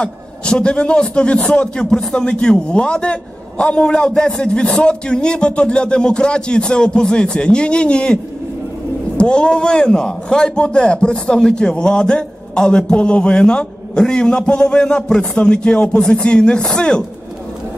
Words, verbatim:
що дев'яносто відсотків представників влади, а, мовляв, десять відсотків нібито для демократії це опозиція. Ні-ні-ні. Половина, хай буде представники влади, але половина, рівна половина представники опозиційних сил.